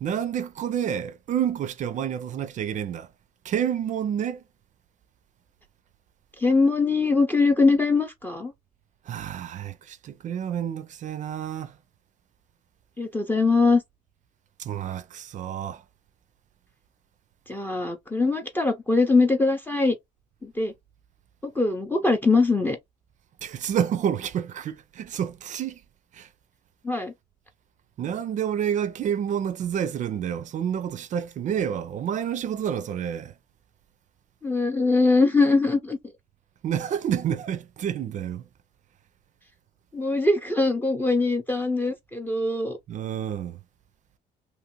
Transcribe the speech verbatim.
なんでここでうんこしてお前に渡さなくちゃいけねえんだ。検問ね。検問にご協力願えますか？はあ、早くしてくれよ、めんどくせえな。ありがとうございます。うわくそ。じゃあ、車来たらここで止めてください。で、僕、向こうから来ますんで。手伝う方の協力そっち。はい。なんで俺が検問の手伝いするんだよ。そんなことしたくねえわ。お前の仕事だろそれ。うーん。なんで泣いてんだよ。ごじかんここにいたんですけど、うん